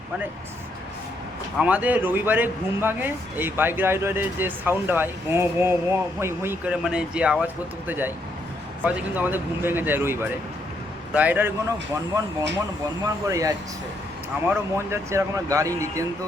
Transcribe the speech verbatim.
মানে আমাদের রবিবারে ঘুম ভাঙে এই বাইক রাইডারের যে সাউন্ডটা হয় ভোঁ ভোঁ ভোঁ ভুঁই ভুঁই করে, মানে যে আওয়াজ করতে করতে যায়, হয়তো কিন্তু আমাদের ঘুম ভেঙে যায় রবিবারে। রাইডারগুলো বনবন বনবন বনবন করে যাচ্ছে, আমারও মন যাচ্ছে এরকম গাড়ি নিতেন তো।